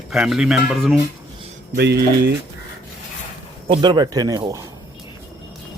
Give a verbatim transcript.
family members ਨੂੰ ਵੀ ਉੱਧਰ ਬੈਠੇ ਨੇ ਉਹ